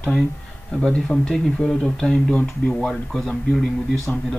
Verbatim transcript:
time. But if I'm taking for a lot of time, don't be worried, because I'm building with you something that